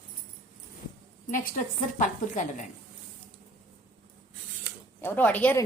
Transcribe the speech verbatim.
Next వచ్చేసరికి purple colour అండి. ఎవరో అడిగారు